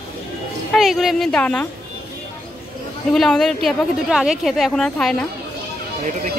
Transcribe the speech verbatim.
আর এগুলো এমনি দানা, এগুলো আমাদের টিয়া পাখি দুটো আগে খেতো, এখন আর খায় না।